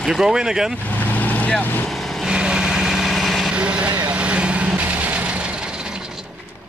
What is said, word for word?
You go in again? Yeah.